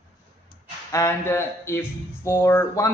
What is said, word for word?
And uh, if for one